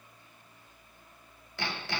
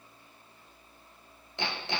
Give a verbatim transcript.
(no speech)